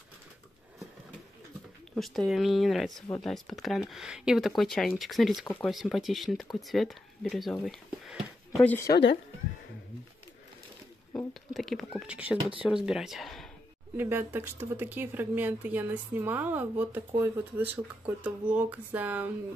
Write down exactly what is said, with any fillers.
Потому что мне не нравится вода из-под крана. И вот такой чайничек. Смотрите, какой симпатичный такой цвет бирюзовый. Вроде все, да? Вот, вот такие покупочки. Сейчас буду все разбирать. Ребят, так что вот такие фрагменты я наснимала. Вот такой вот вышел какой-то влог за